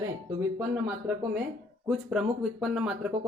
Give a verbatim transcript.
तो व्युत्पन्न मात्रकों में कुछ प्रमुख व्युत्पन्न मात्रकों को